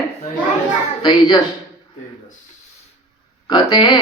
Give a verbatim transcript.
तेजस। कहते हैं